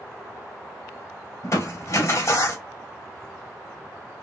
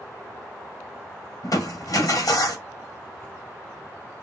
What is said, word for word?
(no speech)